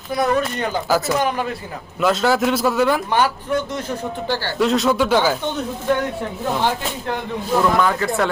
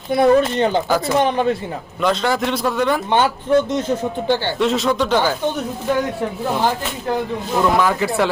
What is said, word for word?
সোনার অরিজিনাল আচ্ছা আমরা বেশি না নয়শো টাকা থ্রি পিস কত দেবেন মাত্র দুইশো সত্তর টাকা দুইশো সত্তর টাকায় দুইশো সত্তর টাকা দিচ্ছেন পুরো মার্কেটিং চ্যানেল পুরো মার্কেট